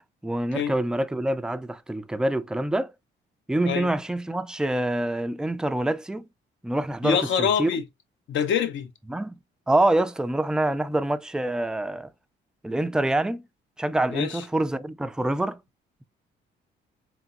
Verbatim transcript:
ونركب ايوه المراكب اللي هي بتعدي تحت الكباري والكلام ده. يوم اتنين ايوه. وعشرين في ماتش آه، الانتر ولاتسيو، نروح نحضره يا في السانسيرو. خرابي، ده ديربي. تمام. اه يا اسطى نروح ن- نحضر ماتش آه، الانتر يعني، نشجع الانتر، ماشي. فورزا انتر فور ايفر.